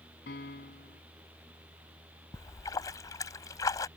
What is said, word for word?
(no speech)